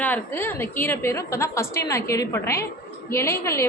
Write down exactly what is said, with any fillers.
இருக்குது. அந்த கீரை பேரும் இப்போ தான் ஃபஸ்ட் டைம் நான் கேள்விப்படுறேன். இலைகள்